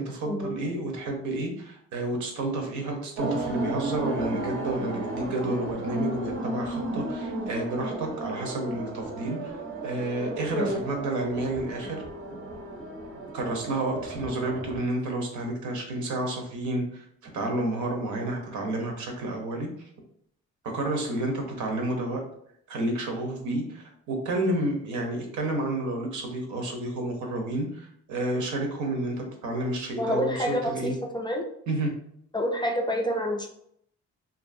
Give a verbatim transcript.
تفضّل إيه وتحب إيه، آآ وتستلطف إيه، هل تستلطف اللي بيهزّر والّا اللي جَد والّا اللي بيدّيك جدول وبرنامج وبيتّبع خطة، آآ براحتك على حسب التفضيل، آآ اغرق في المادة العلمية للآخر، كرّس لها وقت، في نظرية بتقول إن أنت لو استهلكت عشرين ساعة صافيين في تعلُّم مهارة معيّنة هتتعلّمها بشكل أولي، فكرّس للي أنت بتتعلّمه ده وقت، خلّيك شغوف بيه، واتكلّم يعني اتكلّم عنه لو ليك صديق أو صديقة مُقرّبين، آآ شاركهم إن أنت بتتعلّم الشيء ده وهاقول حاجة ووصلت لإيه. لطيفة كمان، اهم. هاقول حاجة بعيدًا عن الش